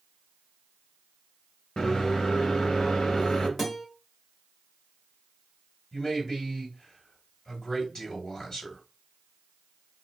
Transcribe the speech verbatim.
You may be a great deal wiser.